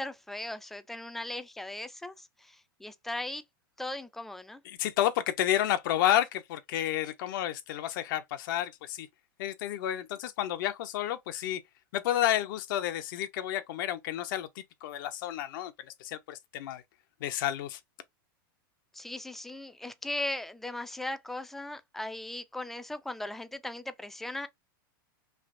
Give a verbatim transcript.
ser feo eso de tener una alergia de esas y estar ahí todo incómodo, ¿no? Y sí, todo porque te dieron a probar, que porque cómo, este, lo vas a dejar pasar, y pues sí. Eh, te digo, entonces cuando viajo solo, pues sí, me puedo dar el gusto de decidir qué voy a comer, aunque no sea lo típico de la zona, ¿no? En especial por este tema de de salud. Sí, sí, sí, es que demasiada cosa ahí con eso, cuando la gente también te presiona